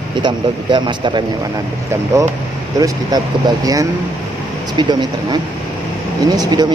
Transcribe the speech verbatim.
Kita mendok juga master remnya warna kita mendok. Terus kita ke bagian speedometernya. Ini speedometer